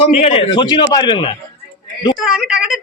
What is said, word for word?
ঠিক আছে, সচিনও পারবেন না। আমি টাকাটা